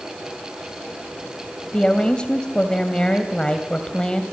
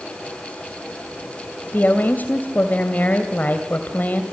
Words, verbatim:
The arrangements for their married life were planned